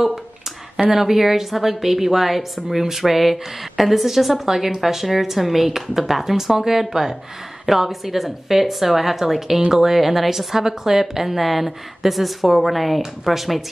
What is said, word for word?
And then over here I just have like baby wipes, some room spray, and this is just a plug-in freshener to make the bathroom smell good, but it obviously doesn't fit, so I have to like angle it. And then I just have a clip, and then this is for when I brush my teeth.